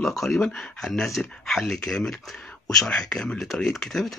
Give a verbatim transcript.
الله قريبا هننزل حل كامل وشرح كامل لطريقة كتابة